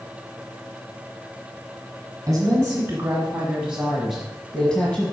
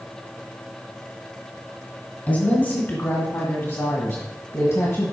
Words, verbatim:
As men seek to gratify their desires, they attach